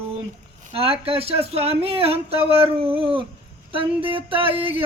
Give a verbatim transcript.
ಆಕಾಶ ಸ್ವಾಮಿ ಅಂತವರು ತಂದೆ ತಾಯಿಗೆ